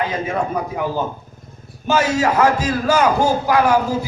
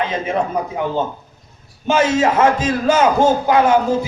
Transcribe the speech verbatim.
yang dirahmati Allah. May yahdillahu fala mudilla